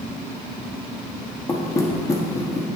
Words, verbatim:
(no speech)